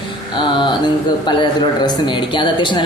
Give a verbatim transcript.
നിങ്ങൾക്ക് പലതരത്തിലുള്ള ഡ്രസ്സ് മേടിക്കാം. അത് അത്യാവശ്യം